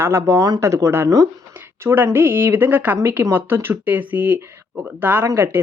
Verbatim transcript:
చాలా బాగుంటుంది కూడాను. చూడండి ఈ విధంగా కమ్మికి మొత్తం చుట్టేసి దారం కట్టేసి